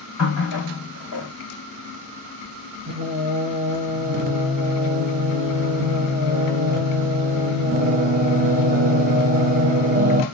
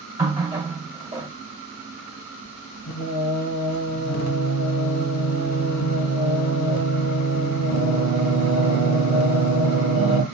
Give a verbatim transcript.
(no speech)